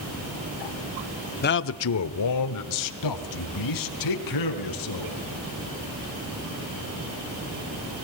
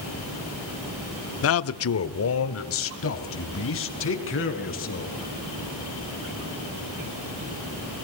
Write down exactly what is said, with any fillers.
Now that you are warmed and stuffed, you beast, take care of yourself.